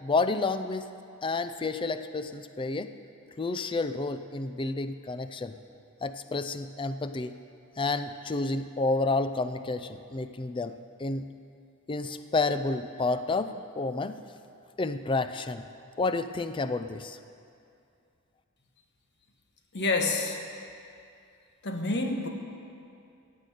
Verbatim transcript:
Body language and facial expressions play a crucial role in building connection, expressing empathy, and choosing overall communication, making them an inseparable part of human interaction. What do you think about this? Yes, the main